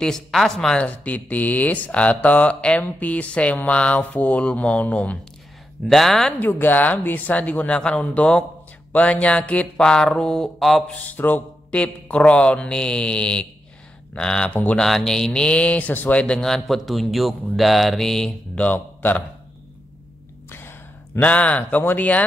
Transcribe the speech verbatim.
tis asmatitis atau emphysema pulmonum. Dan juga bisa digunakan untuk penyakit paru obstruktif kronik. Nah, penggunaannya ini sesuai dengan petunjuk dari dokter. Nah, kemudian